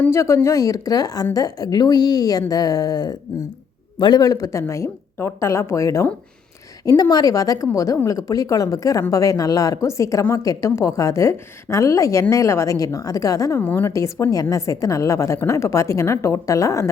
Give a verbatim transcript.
கொஞ்சம் கொஞ்சம் இருக்கிற அந்த க்ளூயி அந்த வலுவழுப்பு தன்மையும் டோட்டலாக போயிடும். இந்த மாதிரி வதக்கும் போது உங்களுக்கு புளிக்குழம்புக்கு ரொம்பவே நல்லாயிருக்கும், சீக்கிரமாக கெட்டும் போகாது. நல்ல எண்ணெயில் வதங்கிடணும். அதுக்காக தான் நம்ம மூணு டீஸ்பூன் எண்ணெய் சேர்த்து நல்லா வதக்கணும். இப்போ பார்த்திங்கன்னா டோட்டலாக அந்த